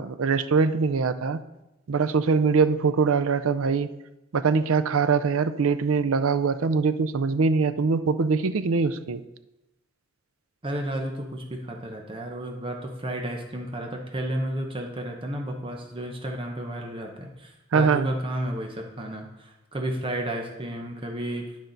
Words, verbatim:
Restaurant में गया था, बड़ा सोशल मीडिया पे फोटो डाल रहा था भाई। पता नहीं क्या खा रहा था यार, प्लेट में लगा हुआ था, मुझे तो समझ में ही नहीं आया। तुमने फोटो देखी थी कि नहीं उसकी? अरे राजू तो कुछ भी खाता रहता है यार। वो एक बार तो फ्राइड आइसक्रीम खा रहा था ठेले में, जो चलते रहते हैं ना बकवास, जो इंस्टाग्राम पे वायरल हो जाते हैं। हाँ हाँ। राजू का काम है वही सब खाना। कभी फ्राइड आइसक्रीम, कभी